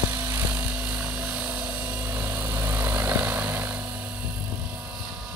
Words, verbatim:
(no speech)